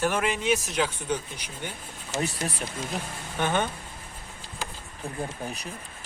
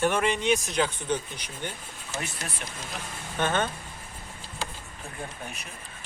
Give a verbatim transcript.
Sen oraya niye sıcak su döktün şimdi? Kayış ses yapıyordu. Hı hı. Tırgar kayışı.